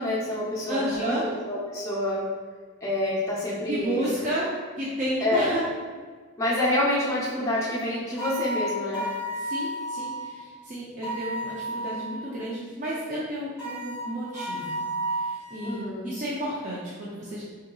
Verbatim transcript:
Né, de ser uma pessoa ativa, Aham. de ser uma pessoa, eh, que tá Que sempre busca, que tenta. É, mas é realmente uma dificuldade que vem de você mesmo, né? Sim, sim, sim, eu tenho uma dificuldade muito grande, mas eu tenho um um motivo, e Uhum. isso é importante quando você